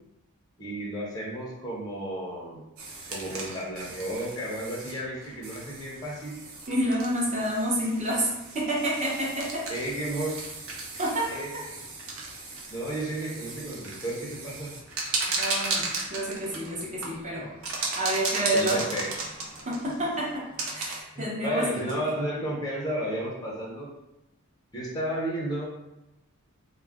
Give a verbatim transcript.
y lo hacemos como, como con la, la roca o algo así, ya ves que lo hacen bien fácil. Y luego nos quedamos sin clase. Eh, qué amor. Eh, no, yo sé que te gusta con tu ¿qué te pasa? No, yo sé que sí, yo sé que sí, pero a ver, créelo. Bueno, si no vas a tener confianza, vayamos pasando. Yo estaba viendo